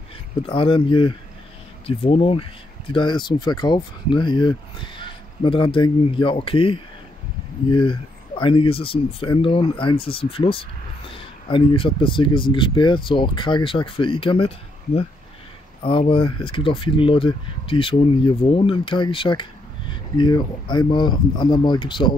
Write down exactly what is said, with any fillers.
mit Adam hier die Wohnung, die da ist zum Verkauf. Ne? Hier mal dran denken, ja okay, hier einiges ist in Veränderung, eins ist im Fluss, einige Stadtbezirke sind gesperrt, so auch Kargischak für Ikamet. Ne? Aber es gibt auch viele Leute, die schon hier wohnen in Kargischak. Hier einmal und andermal gibt es ja auch